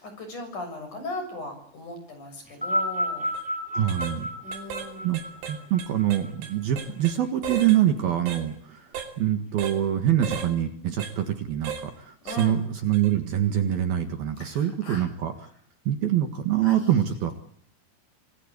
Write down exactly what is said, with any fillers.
悪循環なのかなとは思ってますけど。はい。うーん。なんなんかあの、じゅ時差ボケで何かあの、うんと、変な時間に寝ちゃった時になんか、うん。そのその夜全然寝れないとか、なんかそういうことなんか似てるのかなともちょっと